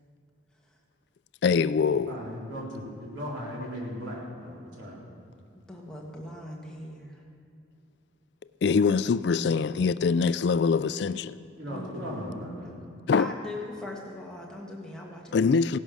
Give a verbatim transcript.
Hey, whoa. Nah, if you go to if you go on Any Many Black, that's the track. But with blonde hair. Yeah, he went Super Saiyan. He at that next level of ascension. You know, you don't know nothing. I do, first of all. Don't do me. I watch it. Initially.